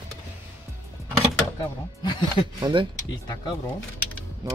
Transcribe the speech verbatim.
Está cabrón. ¿Dónde? Y está cabrón.